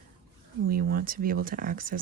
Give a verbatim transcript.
We want to be able to access